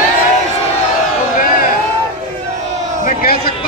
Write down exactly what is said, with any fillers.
मैं कह सकता